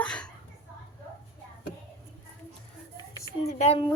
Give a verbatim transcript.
Şimdi ben bu